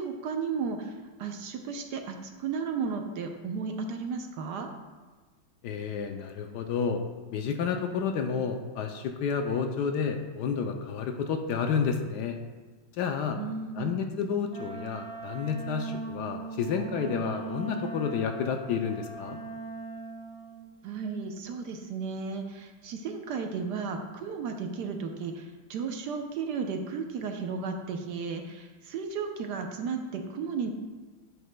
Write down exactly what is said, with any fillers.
他にも圧縮して熱くなるものって思い当たりますか？えー、なるほど。身近なところでも圧縮や膨張で温度が変わることってあるんですね。じゃうーあ、断ん。熱膨張や断熱圧縮は自然界ではどんなところで役立っているんですか？はい、そうですね。自然界では雲ができるとき、上昇気流で空気が広がって冷え、水蒸気が集まって雲に